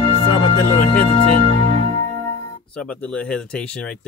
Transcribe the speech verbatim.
Sorry about that little hesitant. Sorry about the little hesitation right there.